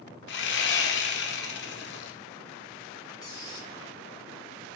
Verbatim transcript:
(no speech)